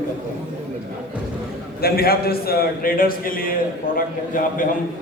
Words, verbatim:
then we have this traders के लिए product है जहाँ पे हम